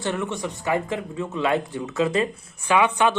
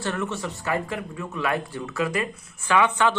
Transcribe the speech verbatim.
Channel को subscribe कर video को लाइक जरूर कर दे। साथ साथ